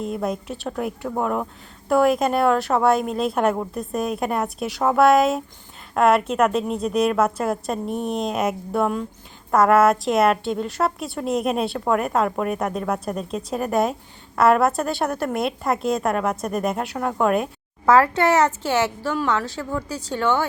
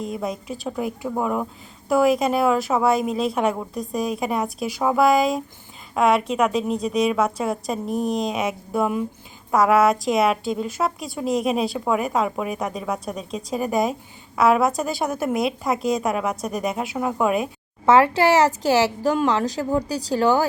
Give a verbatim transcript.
বা একটু ছোট একটু বড়। তো এখানে ওরা সবাই মিলেই খেলা করতেছে। এখানে আজকে সবাই আর কি তাদের নিজেদের বাচ্চা কাচ্চা নিয়ে একদম তারা চেয়ার টেবিল সব কিছু নিয়ে এখানে এসে পড়ে, তারপরে তাদের বাচ্চাদেরকে ছেড়ে দেয়। আর বাচ্চাদের সাথে তো মেট থাকে, তারা বাচ্চাদের দেখাশোনা করে। পার্কটায় আজকে একদম মানুষে ভর্তি ছিল।